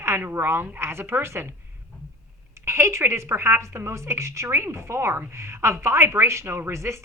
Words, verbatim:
and wrong as a person. Hatred is perhaps the most extreme form of vibrational resistance